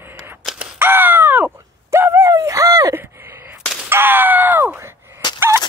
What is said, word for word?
Ow! That really hurt! Ow!